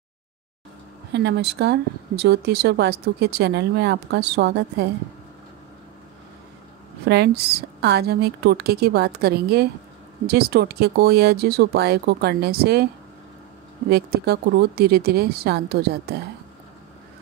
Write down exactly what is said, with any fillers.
नमस्कार, ज्योतिष और वास्तु के चैनल में आपका स्वागत है। फ्रेंड्स, आज हम एक टोटके की बात करेंगे, जिस टोटके को या जिस उपाय को करने से व्यक्ति का क्रोध धीरे धीरे शांत हो जाता है।